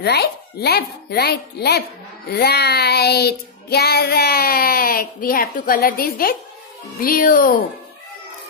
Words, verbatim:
Right, left, right, left, right. Correct. We have to color this with blue.